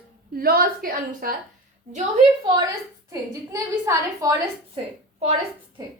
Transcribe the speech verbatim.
laws के अनुसार जो भी फॉरेस्ट थे, जितने भी सारे फॉरेस्ट थे फॉरेस्ट थे